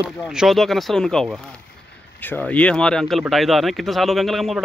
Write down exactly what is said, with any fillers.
चौदह कनस्तर उनका होगा। अच्छा, ये हमारे अंकल बटाईदार हैं। कितने साल हो गए अंकल हमको?